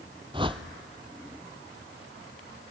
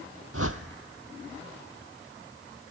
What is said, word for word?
(no speech)